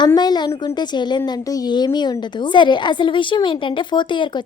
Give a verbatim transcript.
అమ్మాయిలు అనుకుంటే చేయలేదంటూ ఏమీ ఉండదు. సరే, అసలు విషయం ఏంటంటే ఫోర్త్ ఇయర్ కి